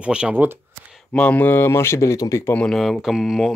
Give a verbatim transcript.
A fost ce am vrut. M-am, m-am și belit un pic pe mână, că